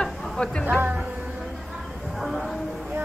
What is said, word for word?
어땠는데?